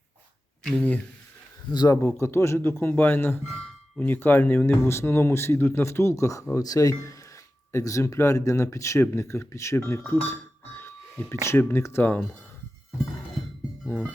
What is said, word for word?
Мені забавка теж до комбайна. Унікальний. Вони в основному всі йдуть на втулках, а оцей екземпляр йде на підшипниках. Підшипник тут і підшипник там. О.